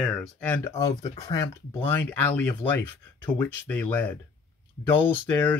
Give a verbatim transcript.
and of the cramped blind alley of life to which they led. Dull stares